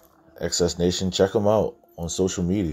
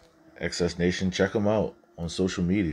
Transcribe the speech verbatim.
X S Nation, check them out on social media.